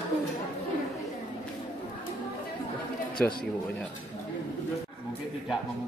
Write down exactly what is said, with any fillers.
Jos ibunya. Mungkin tidak